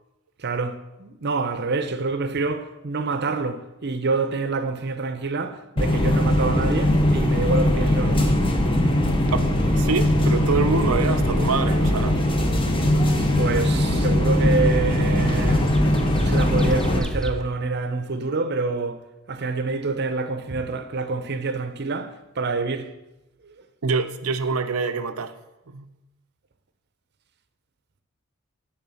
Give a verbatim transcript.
Claro, no, al revés, yo creo que prefiero no matarlo y yo tener la conciencia tranquila de que yo no he matado a nadie y me llevo a los pies peor. Ah, sí, pero todo el mundo, ¿eh? Hasta tu madre, o sea... Pues seguro que se la podría convencer de alguna manera en un futuro, pero al final yo necesito tener la conciencia tra- la conciencia tranquila para vivir. Yo, yo según a quien haya que matar.